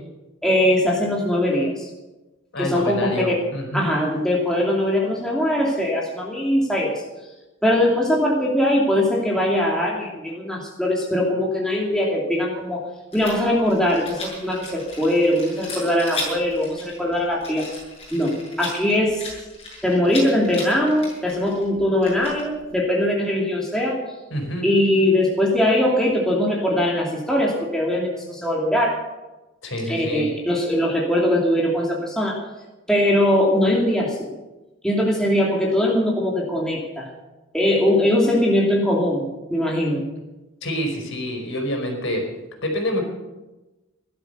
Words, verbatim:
Eh, se hacen los nueve días, que Ah, el son como novenario. que, Ujú. ajá, después de los nueve días que uno se muere, se hace una misa y eso. Pero después a partir de ahí puede ser que vaya alguien, lleve unas flores, pero como que no hay un día que digan como, mira, vamos a recordar a esa persona que se fue, vamos a recordar al abuelo, vamos a recordar a la tía. No, aquí es, te moriste, te enterramos, te hacemos tu, tu novenario, depende de qué religión sea, Ujú. y después de ahí, ok, te podemos recordar en las historias, porque obviamente eso no se va a olvidar, Sí, sí, eh, sí. los, los recuerdos que tuvieron con esa persona, pero no hay un día así. Yo siento que ese día, porque todo el mundo como que conecta, es un, es un sentimiento en común, me imagino. Sí, sí, sí, y obviamente depende mu